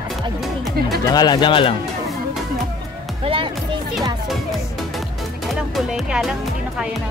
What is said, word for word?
Jangan lang, jangan lang. Wala, alam kulay, kaya lang hindi na kaya na.